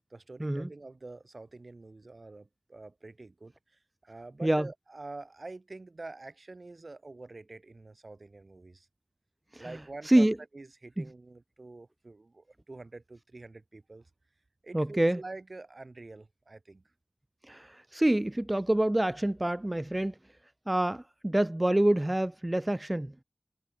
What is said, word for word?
The Mhm. storytelling of the South Indian movies are uh, uh, pretty good, uh, but Yeah. uh, uh, I think the action is uh, overrated in uh, South Indian movies. Like one See, person is hitting to two hundred to three hundred people. It feels okay. like uh, unreal, I think. See, if you talk about the action part, my friend, uh, does Bollywood have less action?